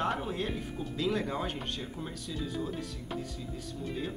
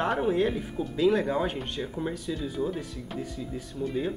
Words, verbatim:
Ele ficou bem legal, a gente comercializou desse, desse, desse modelo.